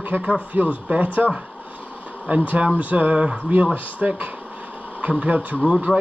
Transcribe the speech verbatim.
kicker feels better in terms of realistic compared to road ride.